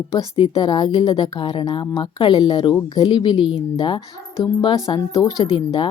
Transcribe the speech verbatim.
ಉಪಸ್ಥಿತರಾಗಿಲ್ಲದ ಕಾರಣ ಮಕ್ಕಳೆಲ್ಲರೂ ಗಲಿಬಿಲಿಯಿಂದ ತುಂಬ ಸಂತೋಷದಿಂದ